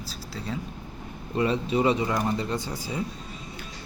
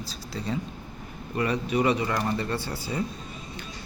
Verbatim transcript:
দেখেন এগুলো জোড়া জোড়া আমাদের কাছে আছে।